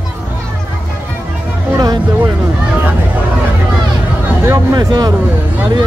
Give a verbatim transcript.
Pura gente buena. Dios mesero, María.